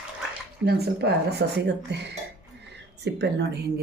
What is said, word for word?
ಇನ್ನೊಂದು ಸ್ವಲ್ಪ ರಸ ಸಿಗುತ್ತೆ ಸಿಪ್ಪೆಲ್ಲಿ ನೋಡಿ ಹೇಗೆ